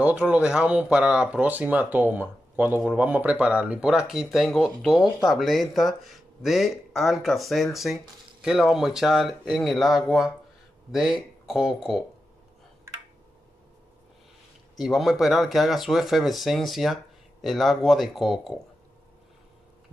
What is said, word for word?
Nosotros lo dejamos para la próxima toma, cuando volvamos a prepararlo. Y por aquí tengo dos tabletas de Alka-Seltzer que la vamos a echar en el agua de coco. Y vamos a esperar que haga su efervescencia el agua de coco.